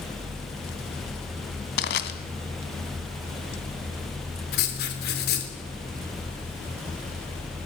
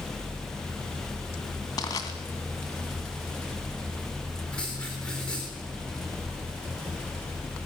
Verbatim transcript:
(no speech)